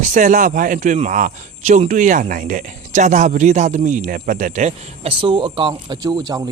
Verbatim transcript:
ဆယ်လပိုင်းအတွင်းမှာကြုံတွေ့ရနိုင်တဲ့ကြာသာပရိသတ်သမီးနဲ့ပတ်သက်တဲ့အဆိုးအကောင်အကျိုးအကြောင်း